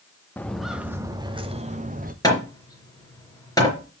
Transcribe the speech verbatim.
(no speech)